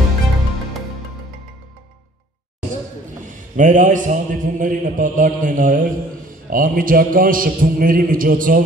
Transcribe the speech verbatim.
Մեր այս հանդիպումների նպատակն է նաև անմիջական շփումների միջոցով